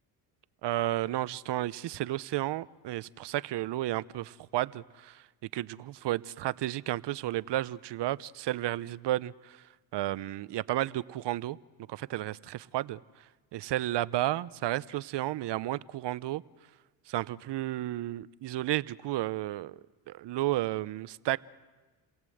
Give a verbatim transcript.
Euh, non, justement, ici, c'est l'océan, et c'est pour ça que l'eau est un peu froide, et que du coup, faut être stratégique un peu sur les plages où tu vas, parce que celle vers Lisbonne, euh, il y a pas mal de courants d'eau, donc en fait, elle reste très froide. Et celle là-bas, ça reste l'océan, mais il y a moins de courants d'eau, c'est un peu plus isolé, du coup, euh, l'eau euh, stagne